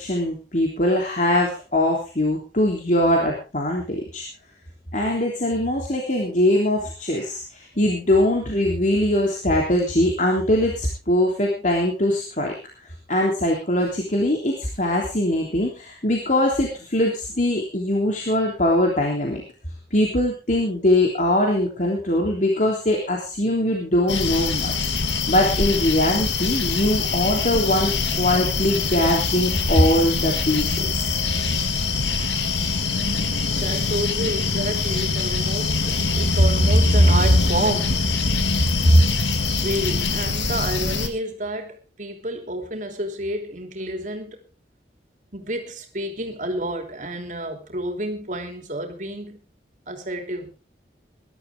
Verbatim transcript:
people have of you to your advantage. And it's almost like a game of chess. You don't reveal your strategy until it's perfect time to strike. And psychologically, it's fascinating because it flips the usual power dynamic. People think they are in control because they assume you don't know much. But in reality, you are the one quietly gathering all the pieces. That totally exactly. It's almost, it's almost an art form. Really. And the irony is that people often associate intelligent with speaking a lot and uh, proving points or being assertive.